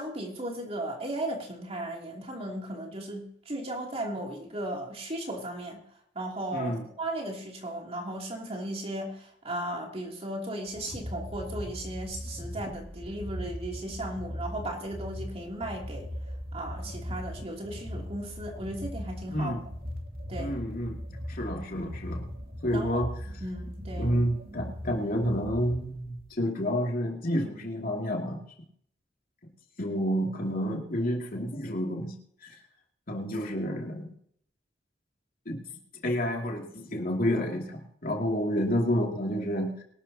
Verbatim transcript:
相比做这个 A I 的平台而言，他们可能就是聚焦在某一个需求上面，然后花那个需求，然后生成一些啊、呃，比如说做一些系统或做一些实在的 delivery 的一些项目，然后把这个东西可以卖给啊、呃、其他的有这个需求的公司，我觉得这点还挺好的。嗯、对，嗯嗯，是的，是的，是的。所以说，嗯，对，嗯，感感觉可能就主要是技术是一方面嘛，就可能有些纯技术的东西，可能就是 A I 或者机器可能会越来越强，然后人的作用可能就是